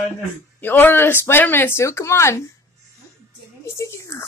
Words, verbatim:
You ordered a Spider-Man suit? Come on.